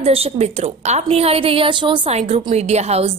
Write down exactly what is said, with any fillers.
દર્શક મિત્રો, આપ નિહાળી રહ્યા છો સાઈ ગ્રુપ મીડિયા હાઉસ